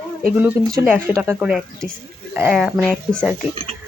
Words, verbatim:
এগুলো কিন্তু চলে একশো টাকা করে এক পিস, মানে এক পিস আর কি।